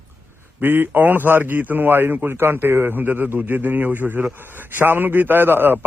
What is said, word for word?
ਵੀ ਆਉਣ ਸਾਰ ਗੀਤ ਨੂੰ ਆਏ ਨੂੰ ਕੁਝ ਘੰਟੇ ਹੋਏ ਹੁੰਦੇ ਤੇ ਦੂਜੇ ਦਿਨ ਹੀ ਉਹ ਸੋਸ਼ਲ ਸ਼ਾਮ ਨੂੰ ਗੀਤ ਆਇਆ